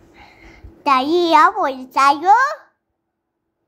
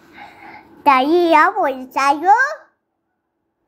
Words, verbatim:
Tại vì ở buổi sáng